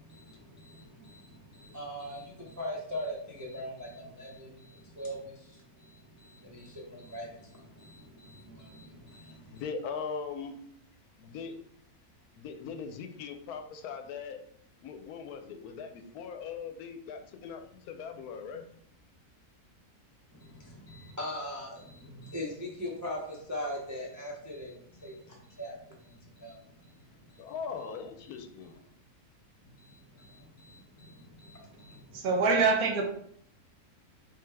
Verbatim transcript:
Uh, you could probably start, I think, around like eleven or twelve-ish, and then you should run right into it. Did, um, did, did, did Ezekiel prophesy that? When, when was it? Was that before uh, they got taken out to Babylon, right? Uh, Ezekiel prophesied that after they were taken captive into Babylon. Oh, interesting. So what do y'all think of